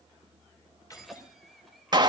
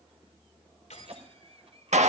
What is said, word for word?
(no speech)